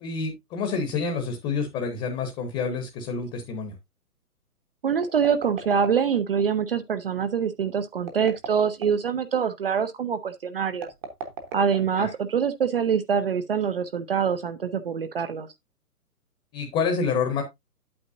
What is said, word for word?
¿Y cómo se diseñan los estudios para que sean más confiables que solo un testimonio? Un estudio confiable incluye a muchas personas de distintos contextos y usa métodos claros como cuestionarios. Además, Ya. otros especialistas revisan los resultados antes de publicarlos. ¿Y cuál es el error más